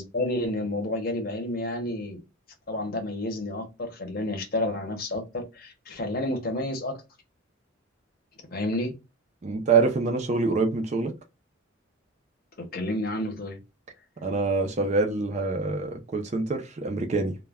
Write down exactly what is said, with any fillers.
بالنسبة لي إن الموضوع جانب علمي يعني، طبعا ده ميزني أكتر، خلاني أشتغل على نفسي أكتر، خلاني متميز أكتر. أنت فاهمني؟ انت عارف ان انا شغلي قريب من شغلك. طب كلمني عنه طيب. انا شغال كول سنتر امريكاني.